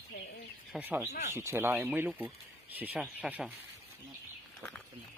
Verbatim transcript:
sao sao chỉ chế lại mấy lúc của chỉ sa sa sa